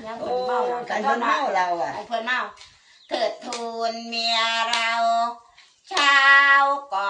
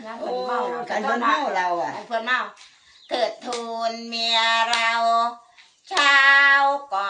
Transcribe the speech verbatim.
โอ้กันเพื่อนเมาเราอ่ะเพื่อนเมาเถิดทูลเมียเราชาวเกาะ